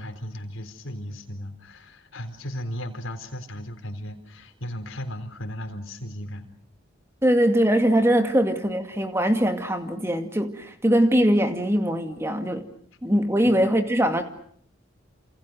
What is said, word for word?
还挺想去试一试的。就是你也不知道吃啥，就感觉有种开盲盒的那种刺激感。对对对，而且它真的特别特别黑，完全看不见，就就跟闭着眼睛一模一样。就嗯，我以为会至少能